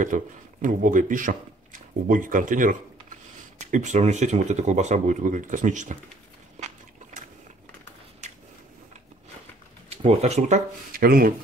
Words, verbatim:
Это ну, убогая пища в убогих контейнерах. И по сравнению с этим вот эта колбаса будет выглядеть космически. Вот, так что вот так. Я думаю,